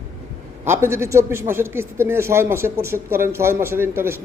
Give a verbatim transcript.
আপনি যদি চব্বিশ মাসের কিস্তিতে নিয়ে ছয় মাসে পরিশোধ করেন, ছয় মাসের ইন্টারেস্ট